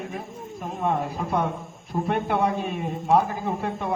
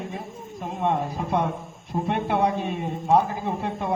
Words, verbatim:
ತುಂಬಾ ಸ್ವಲ್ಪ ಉಪಯುಕ್ತವಾಗಿ ಮಾರ್ಕೆಟ್ಗೆ ಉಪಯುಕ್ತವಾಗಿ